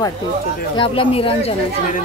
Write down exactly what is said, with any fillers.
आपला निरंजन